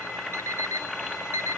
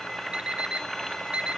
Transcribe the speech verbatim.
(no speech)